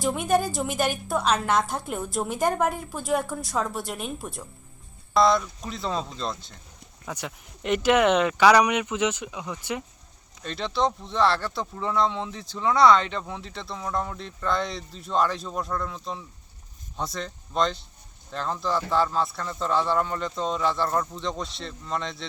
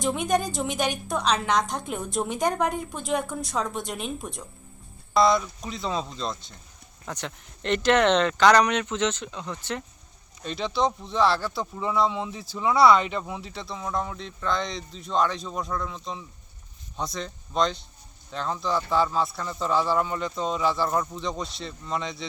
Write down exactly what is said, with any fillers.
জমিদারের জমিদারিত্ব আর না থাকলেও জমিদার বাড়ির পুজো এখন সর্বজনীন পুজো। আর কুড়িতম পুজো হচ্ছে। আচ্ছা, এইটা কার আমলের পুজো হচ্ছে? এইটা তো পুজো আগে তো পুরোনো মন্দির ছিল না, এটা মন্দিরটা তো মোটামুটি প্রায় দুইশো আড়াইশো বছরের মতন হচ্ছে বয়স। এখন তো তার মাঝখানে তো রাজার আমলে তো রাজার ঘর পুজো করছে, মানে যে